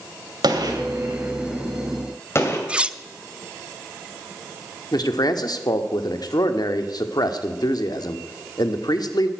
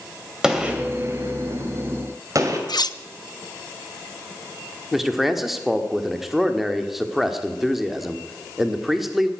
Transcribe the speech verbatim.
Mister Francis spoke with an extraordinary suppressed enthusiasm, and the priestly